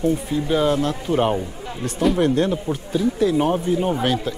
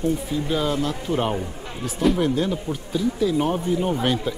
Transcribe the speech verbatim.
com fibra natural. Eles estão vendendo por trinta e nove reais e noventa centavos.